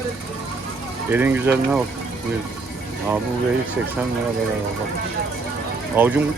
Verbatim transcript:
Elin güzelliğine bak. Buyur. Abi bu değil seksen lira bedava bak. Avucum